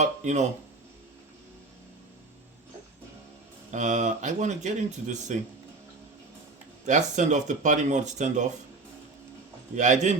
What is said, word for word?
you know, uh, I want to get into this thing. That's standoff, the party mode standoff. Yeah, I didn't